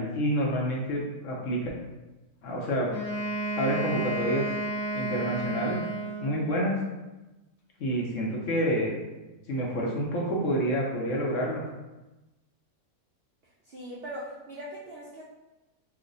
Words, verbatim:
y normalmente aplican, o sea, abren convocatorias internacionales muy buenas y siento que si me esfuerzo un poco podría, podría lograrlo. Sí, pero mira que tienes que